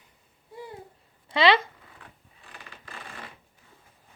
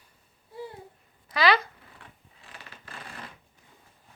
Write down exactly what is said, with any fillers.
He?